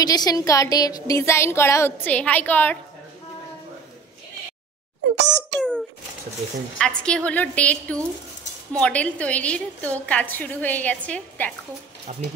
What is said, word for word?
Invitation কার্ডের design করা হচ্ছে। হাই কর। আজকে হলো ডে টু মডেল তৈরির, তো কাজ শুরু হয়ে গেছে। দেখো আপনি